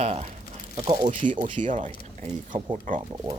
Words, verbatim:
แล้วก็โอชิโอชิอร่อยไอ้ข้าวโพดกรอบโอ้